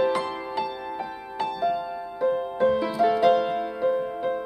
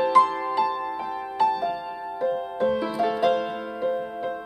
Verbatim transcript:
(no speech)